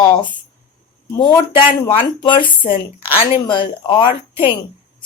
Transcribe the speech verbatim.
of more than one person, animal, or thing.